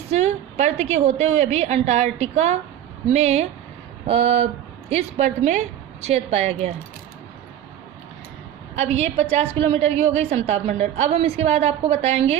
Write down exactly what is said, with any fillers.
परत के होते हुए भी अंटार्कटिका में इस परत में छेद पाया गया है। अब ये पचास किलोमीटर की हो गई समताप मंडल। अब हम इसके बाद आपको बताएंगे